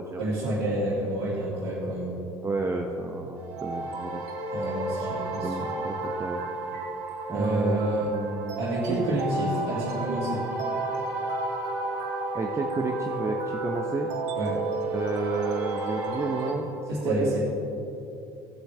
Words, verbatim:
Quelles sont les galères pour moi, il y a incroyable quand même. Ouais, heu, ça ça connaît, voilà. Ouais, moi aussi j'ai une question. Ouais, c'est carré. Heu, avec quel collectif as-tu commencé? Avec quel collectif as-tu commencé? Ouais. Heu, j'ai oublié le nom. Ça, c'était avec